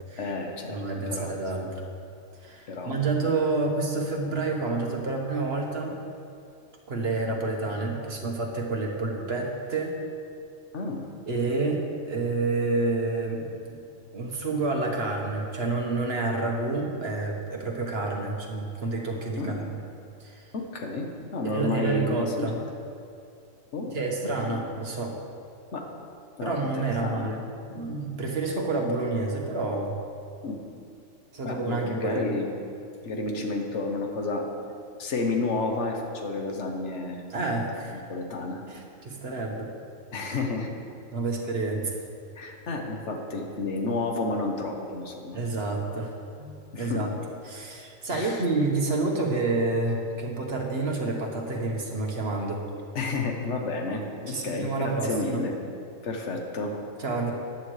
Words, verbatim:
Eh, c'era da certo, però, pensare ad altro. Ho però mangiato questo febbraio qua, ho mangiato per la prima volta quelle napoletane, che sono fatte con le polpette mm, e eh, un sugo alla carne, cioè non, non è al ragù, è, è proprio carne, insomma, con dei tocchi di mm, carne. ok, no, E non l'ho nella mai ricotta. assaggiato. Sì, Oh, è strana, lo so, ma però veramente non era interessante. male. Mm, Preferisco quella bolognese, però Mm. è stata Beh, buona anche quella. magari, magari mi ci metto in una cosa semi nuova e faccio le lasagne Eh, napoletane. ci starebbe. Nuova esperienza. Eh, infatti, quindi nuovo ma non troppo, insomma. Esatto, esatto. Sai, io qui ti saluto che, che è un po' tardino, ho le patate che mi stanno chiamando. Va bene, Ci ok, sentiamo alla grazie prossima. mille. Perfetto. Ciao.